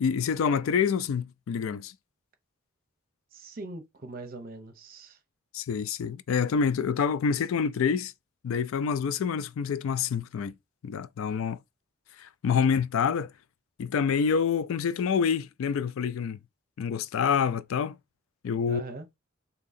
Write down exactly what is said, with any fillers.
E, e você toma três ou cinco miligramas? Cinco, mais ou menos. Sei, sei. É, eu também. tô- Eu tava, eu comecei tomando três, daí faz umas duas semanas que eu comecei a tomar cinco também. Dá, dá uma, uma aumentada. E também eu comecei a tomar whey. Lembra que eu falei que eu não, não gostava e tal? Eu Aham.